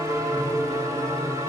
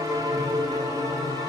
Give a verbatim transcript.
(no speech)